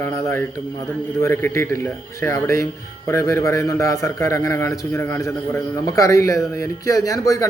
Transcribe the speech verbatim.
കാണാതായിട്ടും അതും ഇതുവരെ കിട്ടിയിട്ടില്ല. പക്ഷേ അവിടെയും കുറേ പേര് പറയുന്നുണ്ട് ആ സർക്കാർ അങ്ങനെ കാണിച്ചു ഇങ്ങനെ കാണിച്ചെന്ന് പറയുന്നത്. നമുക്കറിയില്ല. എനിക്ക് ഞാൻ പോയി